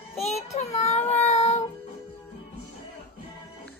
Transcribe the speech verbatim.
See you tomorrow.